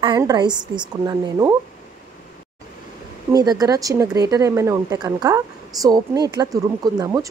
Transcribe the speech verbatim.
And rice తీసుకున్నాను నేను. మీ దగ్గర చిన్న గ్రేటర్ ఏమైనా ఉంటే కనుక సోప్ని ఇట్లా తురుముకుందాము.